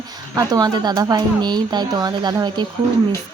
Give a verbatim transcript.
আর তোমাদের দাদাভাই নেই, তাই তোমাদের দাদাভাইকে খুব মিস